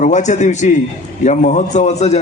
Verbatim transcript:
परवाच्या दिवशी या महोत्सवाचं